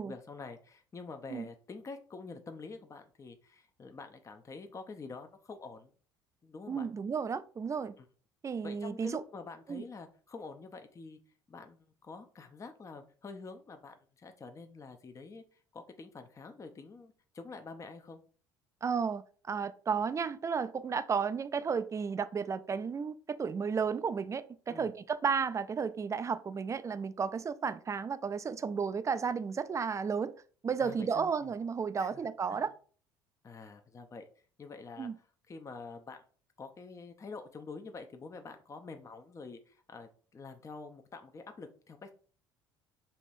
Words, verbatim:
công việc sau này. Nhưng mà Ừm. về tính cách cũng như là tâm lý của bạn thì, ờ, bạn lại cảm thấy có cái gì đó nó không ổn, đúng không bạn? Ừm, đúng rồi đó, đúng rồi. Ừm. Vậy Thì trong ví cái lúc dụ mà bạn ừm. thấy là không ổn như vậy thì bạn có cảm giác là hơi hướng là bạn sẽ trở nên là gì đấy, có cái tính phản kháng rồi tính chống lại ba mẹ hay không? Ờ, à, có nha. Tức là cũng đã có những cái thời kỳ, đặc biệt là cái cái tuổi mới lớn của mình ấy, cái thời kỳ Ừm. cấp ba và cái thời kỳ đại học của mình ấy, là mình có cái sự phản kháng và có cái sự chống đối với cả gia đình rất là lớn. Bây giờ À, thì vậy đỡ sao? hơn Ừm. rồi, nhưng mà hồi đó thì là có đó. À, ra vậy. Như vậy là Ừm. khi mà bạn có cái thái độ chống đối như vậy thì bố mẹ bạn có mềm móng rồi, ờ, làm theo một tạo một cái áp lực theo cách